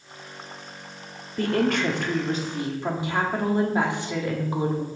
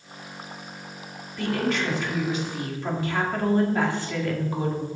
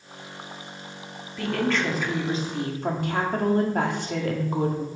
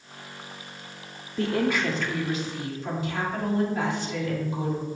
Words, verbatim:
The interest we receive from capital invested in good